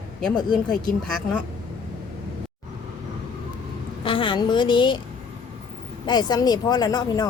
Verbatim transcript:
เดี๋ยวมื้ออื่นค่อยกินผักเนาะอาหารมื้อนี้ได้ซ้ำนี่พอแล้วเนาะพี่น้อง